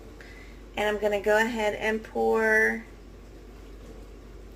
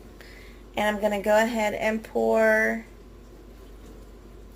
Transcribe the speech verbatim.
And I'm going to go ahead and pour